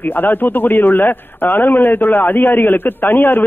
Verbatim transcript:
அதாவது தூத்துக்குடியில் உள்ள அனல் மின் நிலையத்தில் உள்ள அதிகாரிகளுக்கு தனியார்